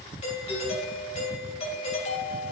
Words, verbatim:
(no speech)